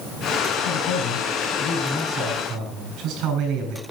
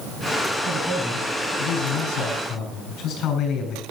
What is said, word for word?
Okay, just how many of the